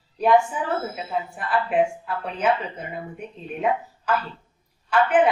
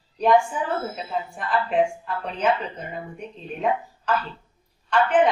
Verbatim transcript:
या सर्व घटकांचा अभ्यास आपण या प्रकरणामध्ये केलेला आहे. आपल्याला